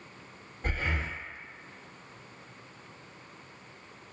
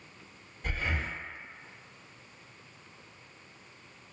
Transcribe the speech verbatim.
(no speech)